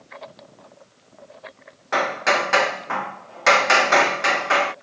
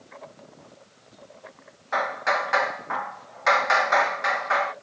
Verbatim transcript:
(no speech)